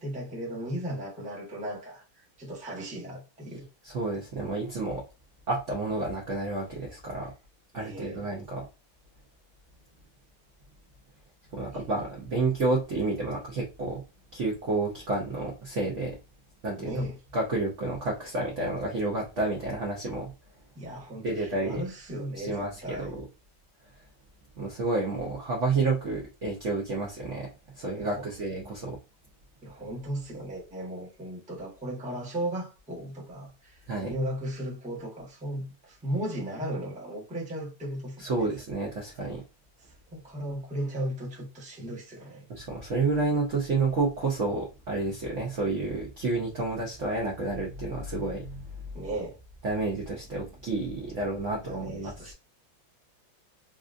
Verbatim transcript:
ってたけれども、いざなくなるとなんかちょっと寂しいなっていう。そうですね、まあ、いつもあったものがなくなるわけですから、ある程度何か、えー、しかもなんかまあ勉強っていう意味でもなんか結構休校期間のせいでなんていうの、えー、学力の格差みたいなのが広がったみたいな話も出てたりしますけど、もうすごいもう幅広く影響を受けますよね、そういう学生こそ。いや本当っすよね。もう本当だ、これから小学校とか入学する子とか、はい、そう文字習うのが遅れちゃうってことですね。そうですね、確かに。そこから遅れちゃうとちょっとしんどいっすよね。しかもそれぐらいの年の子こそあれですよね、そういう急に友達と会えなくなるっていうのはすごいねダメージとして大きいだろうなと思います。